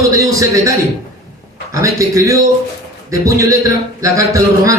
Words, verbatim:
Tenía un secretario, amén, que escribió de puño y letra la carta a los romanos.